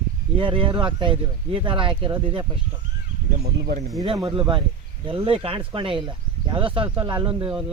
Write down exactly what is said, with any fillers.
Year year ಆಗ್ತಾ ಇದ್ದೀವಿ. ಈ ಥರ ಹಾಕಿರೋದು ಇದೇ ಫಸ್ಟು, ಇದೇ ಮೊದಲು ಬಾರಿ ಇದೇ ಮೊದಲು ಬಾರಿ ಎಲ್ಲಿ ಕಾಣಿಸ್ಕೊಂಡೇ ಇಲ್ಲ. ಯಾವುದೋ ಸ್ವಲ್ಪ ಸ್ವಲ್ಪ ಅಲ್ಲೊಂದು ಒಂದು